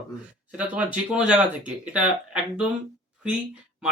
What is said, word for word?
সেটা তোমার যে কোনো জায়গা থেকে, এটা একদম ফ্রি।